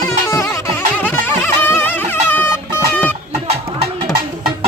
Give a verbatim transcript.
(no speech)